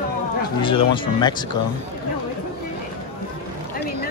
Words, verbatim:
These are the ones from Mexico.